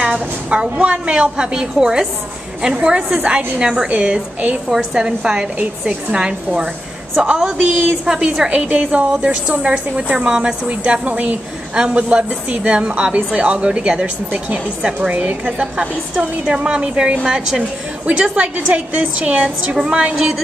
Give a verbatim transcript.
have our one male puppy, Horace, and Horace's I D number is A four seven five eight six nine four. So all of these puppies are eight days old. They're still nursing with their mama, so we definitely um, would love to see them obviously all go together since they can't be separated, because the puppies still need their mommy very much. And we just like to take this chance to remind you this